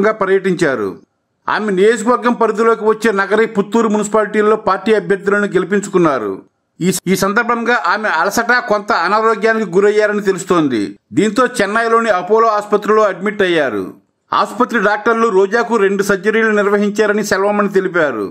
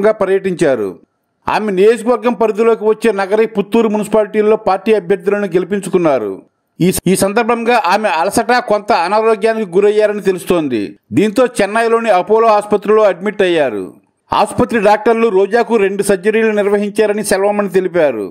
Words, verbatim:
పర్యటించారు. ఆమె నియోజకవర్గం పరిధిలోకి వచ్చే నగరి, పుత్తూరు మున్సిపాలిటీల్లో పార్టీ అభ్యర్థులను గెలిపించుకున్నారు. ఈ సందర్భంగా ఆమె అలసట, కొంత అనారోగ్యానికి గురయ్యారని తెలుస్తోంది. దీంతో చెన్నైలోని అపోలో ఆసుపత్రిలో అడ్మిట్ అయ్యారు. ఆసుపత్రి డాక్టర్లు రోజాకు రెండు సర్జరీలు నిర్వహించారని సెల్వమణి తెలిపారు.